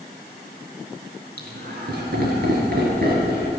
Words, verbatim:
(no speech)